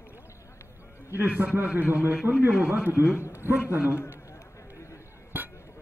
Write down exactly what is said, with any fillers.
Il est sa place désormais au numéro vingt-deux, Fontano.